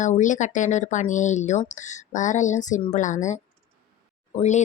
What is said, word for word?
ഉള്ളി കട്ട് ചെയ്യേണ്ട ഒരു പണിയേ ഇല്ലൂ. വേറെ എല്ലാം സിമ്പിളാണ്. ഉള്ളി